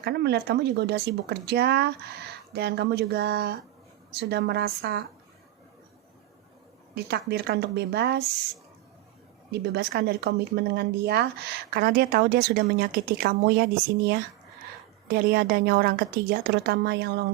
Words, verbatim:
Karena melihat kamu juga udah sibuk kerja dan kamu juga sudah merasa ditakdirkan untuk bebas, dibebaskan dari komitmen dengan dia, karena dia tahu dia sudah menyakiti kamu ya di sini ya, dari adanya orang ketiga terutama yang long